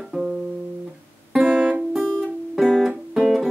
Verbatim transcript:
(no speech)